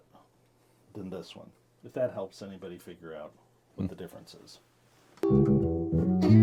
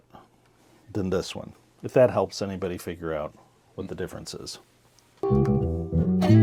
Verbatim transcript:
than this one, if that helps anybody figure out what the difference is.